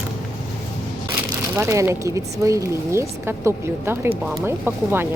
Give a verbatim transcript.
Вареники від своєї лінії з картоплею та грибами. Пакування